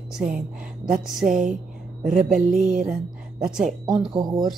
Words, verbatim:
zijn, dat zij rebelleren, dat zij ongehoorzaam